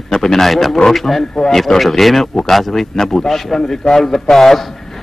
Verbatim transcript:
напоминает о прошлом и в то же время указывает на будущее.